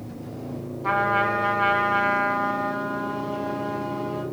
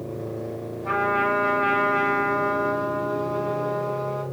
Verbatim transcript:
(no speech)